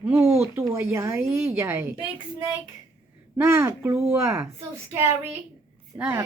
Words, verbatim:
งูตัวใหญ่ใหญ่ Big snake น่ากลัว So scary น่า